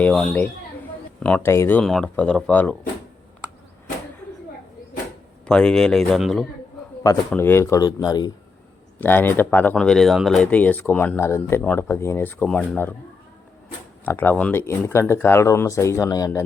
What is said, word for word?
ఇవ్వండి. నూట ఐదు నూట పది రూపాయలు, పదివేల ఐదు వందలు, పదకొండు వేలకు అడుగుతున్నారు. ఆయన అయితే పదకొండు వేల ఐదు వందలు అయితే వేసుకోమంటున్నారు, అంతే. నూట పదిహేను వేసుకోమంటున్నారు. అట్లా ఉంది, ఎందుకంటే కాలర్ ఉన్న సైజు ఉన్నాయండి.